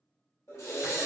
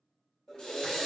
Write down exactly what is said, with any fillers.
(no speech)